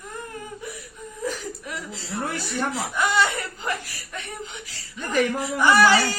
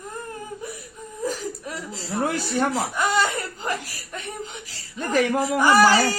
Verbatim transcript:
你攞去試下嘛？你哋冇冇去買？